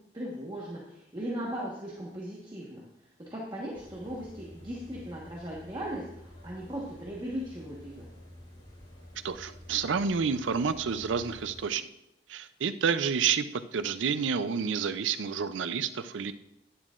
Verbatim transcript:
тревожно или наоборот слишком позитивно? Вот как понять, что новости действительно отражают реальность, а не просто преувеличивают ее? Что ж, сравнивай информацию из разных источников. И также ищи подтверждения у независимых журналистов или